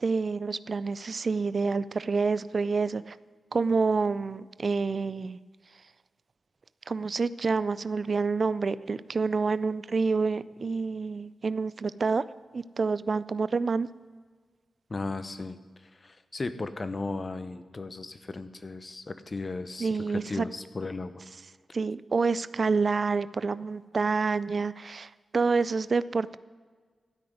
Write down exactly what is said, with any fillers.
de los planes así de alto riesgo y eso, como, eh, ¿cómo se llama? Se me olvida el nombre, el que uno va en un río eh, y en un flotador y todos van como remando. Ah, sí. Sí, por canoa y todas esas diferentes actividades Sí, recreativas por el agua. sí, o escalar por la montaña, todos esos deportes